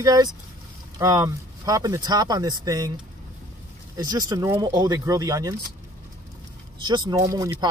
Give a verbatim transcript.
guys, um, popping the top on this thing is just a normal, oh, they grill the onions. It's just normal when you pop